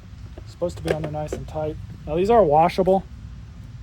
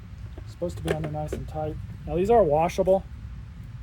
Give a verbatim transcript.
It's supposed to be on there nice and tight. Now these are washable.